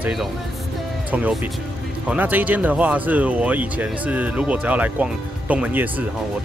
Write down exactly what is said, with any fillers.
这种葱油饼。好，那这一间的话是我以前是如果只要来逛东门夜市哈，我